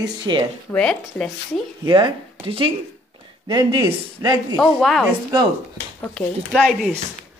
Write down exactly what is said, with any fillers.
This here. Wait, let's see. Here, teaching. Then this, like this. Oh wow. Let's go. Okay. To try this.